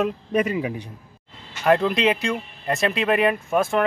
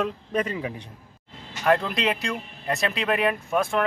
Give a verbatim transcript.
बेहतरीन कंडीशन। आई twenty active S M T variant first owner